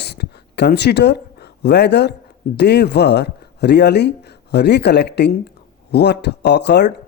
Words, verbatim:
consider whether they were really recollecting what occurred